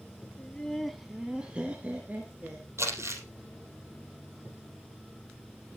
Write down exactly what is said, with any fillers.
(no speech)